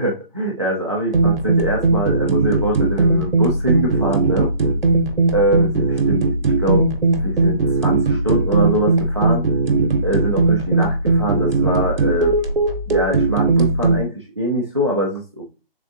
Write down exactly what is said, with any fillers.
Ja, also Abi-Fahrt sind wir erstmal, äh, muss ich mir vorstellen, sind wir mit dem Bus hingefahren, ne? Äh, sind bestimmt, ich glaube, wir sind zwanzig Stunden oder sowas gefahren, äh, sind auch durch die Nacht gefahren, das war, äh, ja, ich mag Busfahren eigentlich eh nicht so, aber es ist